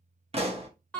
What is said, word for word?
(no speech)